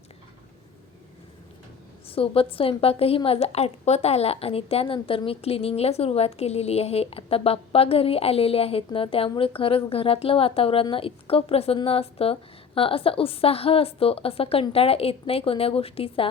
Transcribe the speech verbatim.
सोबत स्वयंपाकही माझा आटपत आला आणि त्यानंतर मी क्लिनिंगला सुरुवात केलेली आहे. आता बाप्पा घरी आलेले आहेत ना, त्यामुळे खरंच घरातलं वातावरण ना इतकं प्रसन्न असतं, असा उत्साह असतो, असा कंटाळा येत नाही कोण्या गोष्टीचा.